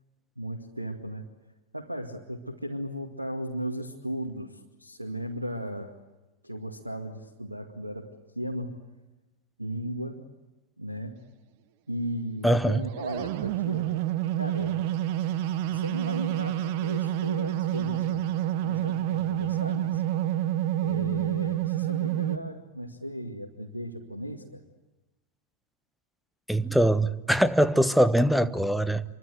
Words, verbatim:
Muito tempo, né? Rapaz, eu tô querendo voltar aos meus estudos. Você lembra que eu gostava de estudar quando era pequeno? Língua, né? E Aham. eu lembro que quando eu estudava, sempre tinha professores interessantes. Eh, você sabia que eu comecei a aprender japonês, cara? Então, eu tô sabendo agora.